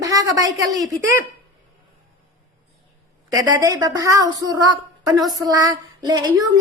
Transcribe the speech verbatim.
Mahaka kali pitip. Tadade babaw surok panosla le yung